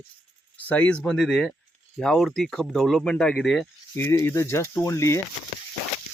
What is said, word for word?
Size ಬಂದಿದೆ, ಯಾವ ರೀತಿ ಕಪ್ ಡೆವಲಪ್ಮೆಂಟ್ ಆಗಿದೆ. ಇದು ಜಸ್ಟ್ ಓನ್ಲಿ